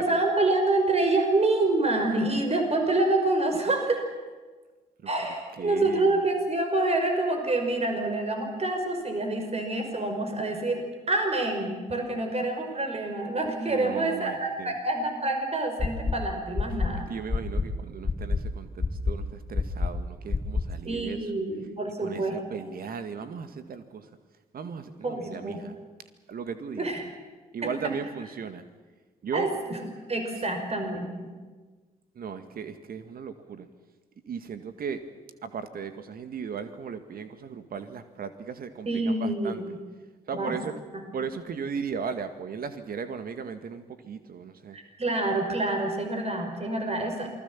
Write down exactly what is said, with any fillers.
estaban peleando entre ellas mismas y después peleando con nosotros. Nosotros lo que hacíamos era como que, mira, no le hagamos caso, si ellas dicen eso, vamos a decir amén, porque no queremos problemas, lo que queremos es sacar las prácticas docentes para adelante y más nada. Yo me imagino que cuando uno está en ese contexto, uno está estresado, uno quiere como salir sí, de eso, por y con esa pelea de vamos a hacer tal cosa, vamos a hacer, no, mira, mija, lo que tú dices, igual también funciona. Yo, exactamente. No, es que, es que es una locura. Y siento que, aparte de cosas individuales, como les piden cosas grupales, las prácticas se complican sí, bastante. O sea, por eso, por eso es que yo diría, vale, apóyenla siquiera económicamente en un poquito, no sé. Claro, claro, sí es verdad, sí es verdad. Eso,